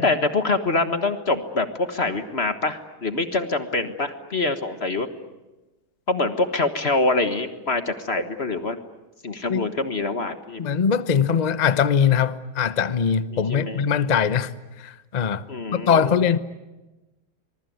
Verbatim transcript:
แต่แต่พวกแคลคูลัสมันต้องจบแบบพวกสายวิทย์มาปะหรือไม่จังจำเป็นปะพี่ยังสงสัยอยู่ว่าเพราะเหมือนพวกแคลแคลอะไรอย่างนี้มาจากสายวิทย์ปะหรือว่าสินคำนวณก็มีแล้วว่าพี่เหมือนว่าสินคำนวณอาจจะมีนะครับอาจจะมีผมไม่มีใช่ไหมไม่มั่นใจนะอ่าอืเพราะตอนเขาเรียนม